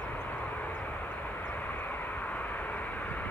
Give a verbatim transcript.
(no speech)